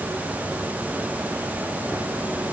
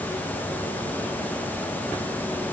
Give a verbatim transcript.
(no speech)